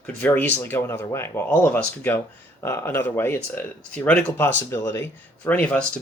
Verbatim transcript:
could very easily go another way. Well, all of us could go uh, another way. It's a theoretical possibility for any of us to